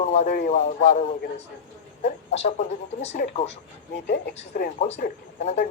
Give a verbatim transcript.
वादळी वारं वगैरे असेल तर अशा पद्धतीने तुम्ही सिलेक्ट करू शकतो. मी इथे एक्सेस रेनफॉल सिलेक्ट केलं. त्यानंतर